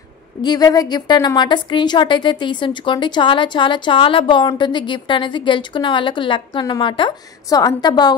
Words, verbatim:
Give away gift అన్నమాట. Screen shot అయితే తీసి ఉంచుకోండి. చాలా చాలా చాలా బాగుంటుంది గిఫ్ట్ అనేది. గెలుచుకున్న వాళ్ళకు లక్ అన్నమాట. సో అంత బాగుంటుంది.